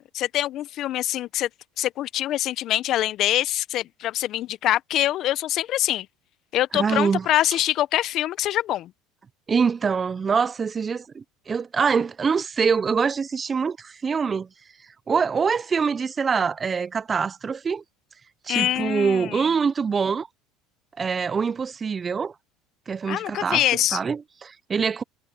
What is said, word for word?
Você tem algum filme assim que você, que você curtiu recentemente, além desse, que você, pra você me indicar? Porque eu, eu sou sempre assim. Eu tô Ai, pronta pra assistir qualquer filme que seja bom. então, nossa, esses dias. Eu, ah, eu não sei, eu, eu gosto de assistir muito filme. Ou, ou é filme de, sei lá, é, catástrofe, tipo, um Hum. muito bom, é, O Impossível, que é filme Ah, de nunca vi catástrofe, esse. sabe? Ele é